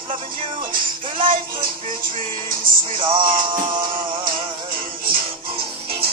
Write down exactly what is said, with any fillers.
loving you, life could be a dream, sweetheart.